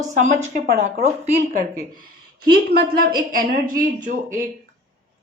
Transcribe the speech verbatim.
समझ के पढ़ा करो, फील करके। हीट मतलब एक एनर्जी जो एक